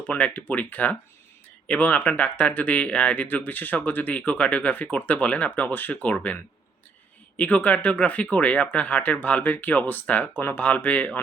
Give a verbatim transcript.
গুরুত্বপূর্ণ একটি পরীক্ষা এবং আপনার ডাক্তার যদি হৃদরোগ বিশেষজ্ঞ যদি ইকোকার্ডিওগ্রাফি করতে বলেন আপনি অবশ্যই করবেন। ইকোকার্ডিওগ্রাফি করে আপনার হার্টের ভালভের কী অবস্থা, কোনো ভালভে